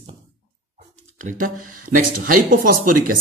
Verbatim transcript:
Correct? Next, hypophosphoric acid.